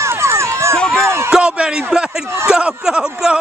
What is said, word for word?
Go, Benny! Go, Ben! Go, go, go!